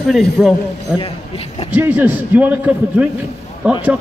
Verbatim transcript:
Finish, bro. And yeah. Jesus, you want a cup of drink? Hot chocolate?